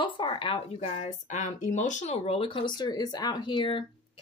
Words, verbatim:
So far out, you guys, um, Emotional Roller Coaster is out here.